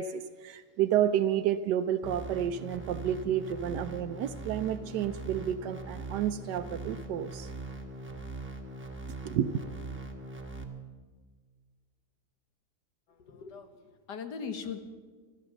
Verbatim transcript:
crisis. Without immediate global cooperation and publicly driven awareness, climate change will become an unstoppable force. So the another issue